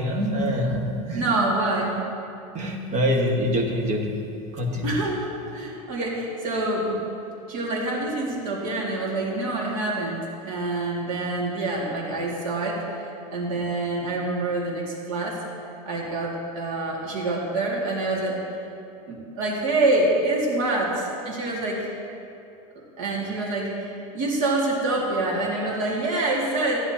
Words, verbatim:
Ah. No, why? No, he's joking, he's joking. Continue. Okay, so she was like, have you seen Zootopia? And I was like, no, I haven't. And then, yeah, like I saw it. And then I remember the next class, I got, uh, she got there, and I was like, like, hey, guess what? And she was like, and she was like, you saw Zootopia? And I was like, yeah, I saw it.